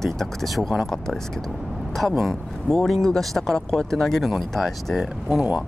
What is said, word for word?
て痛くてしょうがなかったですけど、多分ボーリングが下からこうやって投げるのに対して斧は